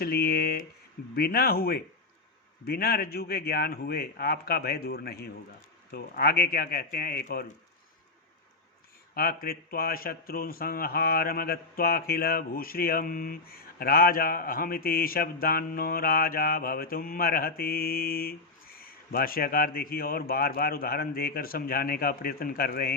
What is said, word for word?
इसलिए बिना हुए बिना रज्जु के ज्ञान हुए आपका भय दूर नहीं होगा। तो आगे क्या कहते हैं एक और, अकृत्वा शत्रुं संहारमगत्वाखिल भूश्रियं राजा अहमिति शब्दान्नो राजा भवितुम् अर्हति। भाष्यकार देखिए और बार बार उदाहरण देकर समझाने का प्रयत्न कर रहे हैं।